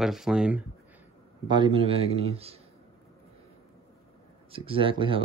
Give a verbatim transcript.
Light of Flame, Embodiment of Agonies. It's exactly how